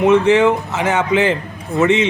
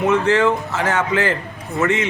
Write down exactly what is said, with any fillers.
मूळदेव आणि आपले वडील